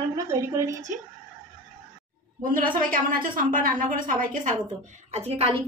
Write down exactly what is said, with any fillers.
চালগুলো তৈরি করে নিয়েছি। বন্ধুরা সবাই কেমন আছো? সম্পার রান্নাঘরে সবাইকে স্বাগত। আজকে কালী